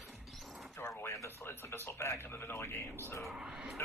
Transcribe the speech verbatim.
normally in this, it's a missile back in the vanilla game, so